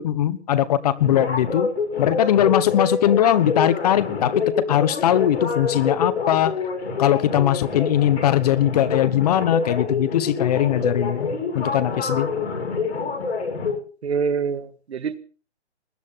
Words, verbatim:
ada kotak blok gitu. Mereka tinggal masuk-masukin doang, ditarik-tarik, tapi tetap harus tahu itu fungsinya apa. Kalau kita masukin ini ntar jadi kayak gimana, kayak gitu-gitu sih Kak Heri ngajarin untuk anak S D. Oke, jadi